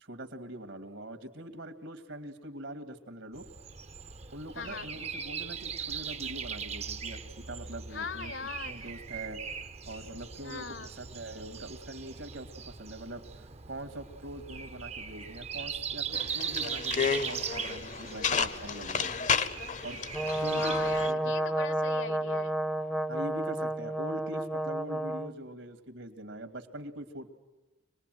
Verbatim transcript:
छोटा सा वीडियो बना लूंगा, और जितने भी तुम्हारे क्लोज फ्रेंड जिसको बुला रहे हो दस पंद्रह लोग, उन लोग को हाँ ना हाँ उन लोगों से बोल देना कि छोटा छोटा वीडियो बना के भेजो कि अक्षिता मतलब हाँ यार दोस्त है, और मतलब क्यों उन लोग को हाँ पसंद है, उनका उसका नेचर क्या उसको पसंद है, मतलब कौन सा क्लोज दोनों बना के भेज दें, या कौन या क्लोज भी बना के भेज दें, कौन सा बना के भेज वैसा अच्छा नहीं लगेगा। और ये तो बड़ा सही आइडिया है। हाँ ये भी कर सकते हैं, ओल्ड क्लिप्स मतलब ओल्ड वीडियोस जो हो गए उसकी भेज देना, या बचपन की कोई फोटो